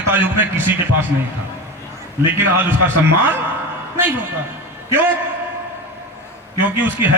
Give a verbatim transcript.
ताज उतने किसी के पास नहीं था, लेकिन आज उसका सम्मान नहीं होता। क्यों? क्योंकि उसकी